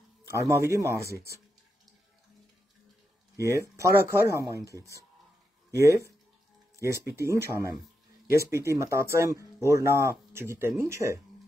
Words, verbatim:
Արմավիրի մարզից և Փարաքար համայնքից և ես պիտի ինչ անեմ, ես պիտի մտածեմ, որ նա չգիտեմ ինչ է,